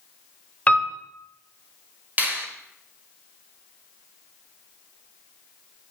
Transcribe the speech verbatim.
(no speech)